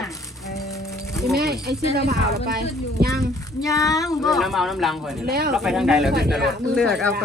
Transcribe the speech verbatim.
พี่แม่ไอ้ชื่อเรามาเอาเราไปยังยังบ่น้ำเอาน้ำลังคนนี่แล้วไปทางใดเราเลือกเอา